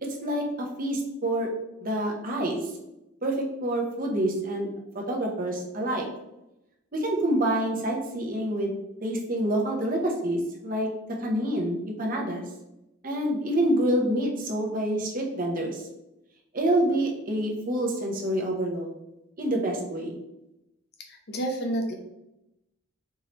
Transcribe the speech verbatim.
It's like a feast for the eyes, perfect for foodies and photographers alike. We can combine sightseeing with tasting local delicacies like kakanin, empanadas, and even grilled meat sold by street vendors. It'll be a full sensory overload in the best way. Definitely.